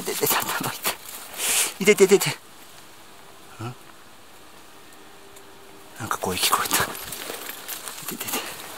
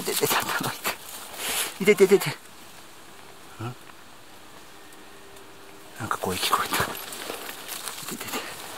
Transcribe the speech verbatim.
出てちゃったの。いてててて。ん？なんか声聞こえた。